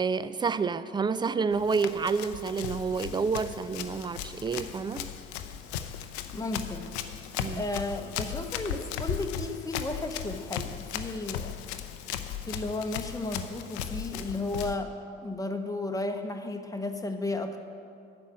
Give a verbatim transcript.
آآ سهلة، فاهمة؟ سهل إن هو يتعلّم، سهل إن هو يدوّر، سهل إن هو ما أعرفش إيه، فاهمة؟ ممكن. آآ باشوف إن في كل شيء فيه الوحش والحلو، في في اللي هو ماشي مضبوط وفي اللي هو برضه رايح ناحية حاجات سلبية أكتر.